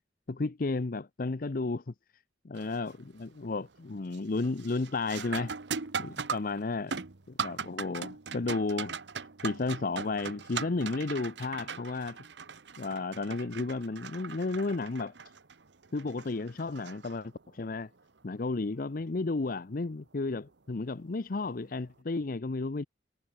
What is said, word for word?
สควิดเกมแบบตอนนั้นก็ดูอะไรนะแบบอืมลุ้นลุ้นตายใช่ไหมประมาณนั้นอะแบบโอ้โหก็ดูซีซั่นสองไปซีซั่นหนึ่งไม่ได้ดูพลาดเพราะว่าอ่าตอนนั้นคิดว่ามันไม่ไม่ว่าหนังแบบคือปกติชอบหนังตะวันตกใช่ไหมหนังเกาหลีก็ไม่ไม่ดูอ่ะไม่คือแบบเหมือนกับไม่ชอบแอนตี้ไงก็ไม่รู้ไม่